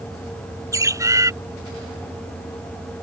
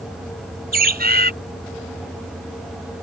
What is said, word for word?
(no speech)